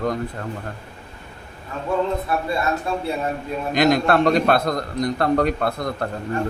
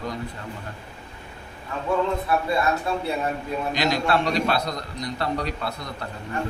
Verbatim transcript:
Ruang sama kan. Apa orang sampai angkam yang yang. Eh, neng tambah ke pasar, neng tambah ke pasar tatakan.